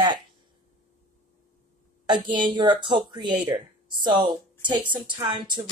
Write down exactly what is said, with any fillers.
that, again, you're a co-creator. So take some time to